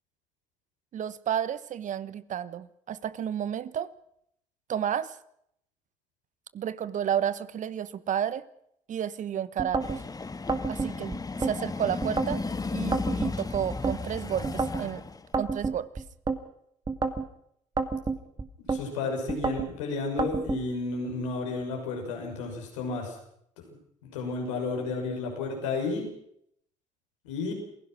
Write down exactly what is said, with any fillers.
Los padres seguían gritando, hasta que en un momento Tomás recordó el abrazo que le dio su padre y decidió encararlos. Así que se acercó a la puerta y, y tocó con tres golpes, en- con tres golpes. Sus padres seguían peleando y no, no abrieron la puerta. Entonces Tomás t- tomó el valor de abrir la puerta y, y